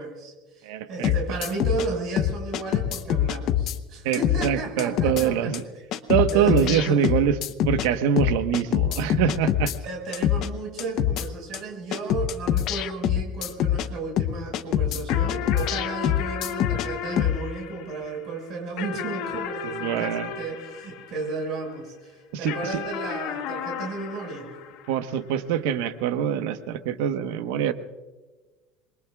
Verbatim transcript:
Este, para mí todos los días son iguales porque hablamos. Exacto, todos los, todo, todos los días son iguales porque hacemos lo mismo. Tenemos muchas conversaciones. Yo no recuerdo bien cuál fue nuestra última conversación. Ojalá yo tuviera una tarjeta de memoria como para ver cuál fue la última conversación bueno. que, que salvamos. ¿Te sí, acuerdas sí. de las tarjetas de memoria? Por supuesto que me acuerdo de las tarjetas de memoria.